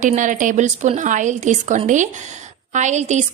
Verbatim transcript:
ఒకటిన్నర table spoon oil తీసుకోండి. Oil తీసుకు